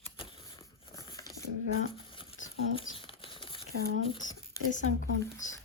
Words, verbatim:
vingt, trente, quarante et cinquante.